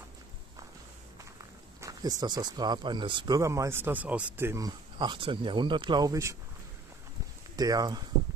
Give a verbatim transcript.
ist das das Grab eines Bürgermeisters aus dem achtzehnten Jahrhundert, glaube ich, der